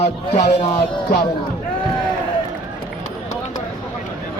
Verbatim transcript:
যাবে না যাবে না